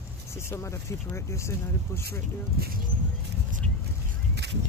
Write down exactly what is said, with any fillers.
See some other people right there sitting on the bush right there.